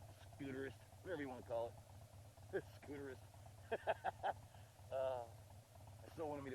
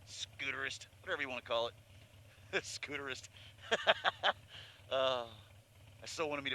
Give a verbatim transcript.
scooterist, whatever you want to call it. Scooterist. uh, I still wanted me to